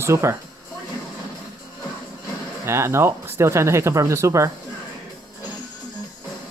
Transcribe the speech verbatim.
Super. Yeah, no. Still trying to hit confirm the super.